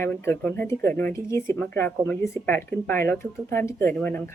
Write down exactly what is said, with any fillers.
วันเกิดคนท่านที่เกิดในวันที่ยี่สิบมกราคมอายุสิบแปดขึ้นไปแล้วทุกๆท่านที่เกิดในวันอังคาร